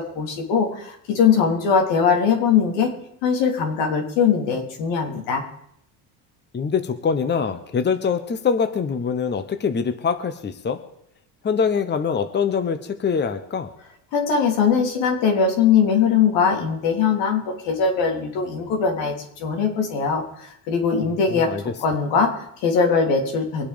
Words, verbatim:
보시고 기존 점주와 대화를 해보는 게 현실 감각을 키우는 데 중요합니다. 임대 조건이나 계절적 특성 같은 부분은 어떻게 미리 파악할 수 있어? 현장에 가면 어떤 점을 체크해야 할까? 현장에서는 시간대별 손님의 흐름과 임대 현황 또 계절별 유동 인구 변화에 집중을 해보세요. 그리고 임대 음, 계약 알겠어. 조건과 계절별 매출 변